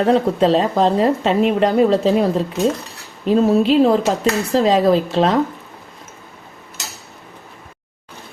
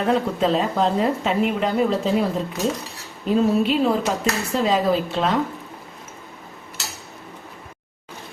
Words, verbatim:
அதில் குத்தலை பாருங்கள், தண்ணி விடாமல் இவ்வளோ தண்ணி வந்திருக்கு. இன்னும் முங்கி இன்னும் ஒரு பத்து நிமிஷம் வேக வைக்கலாம்.